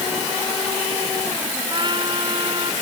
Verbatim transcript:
(no speech)